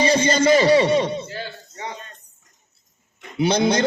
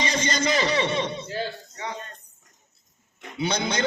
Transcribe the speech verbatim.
Yes or no? Yes. Mandir